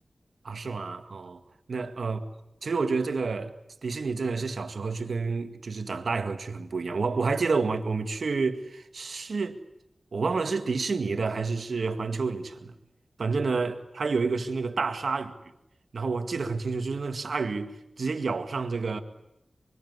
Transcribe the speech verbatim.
啊，是吗？哦，那呃，其实我觉得这个迪士尼真的是小时候去跟就是长大以后去很不一样。我我还记得我们我们去是，我忘了是迪士尼的还是是环球影城的，反正呢，它有一个是那个大鲨鱼，然后我记得很清楚，就是那个鲨鱼直接咬上这个。